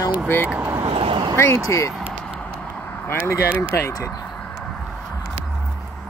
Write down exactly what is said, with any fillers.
Vic painted. Finally got him painted.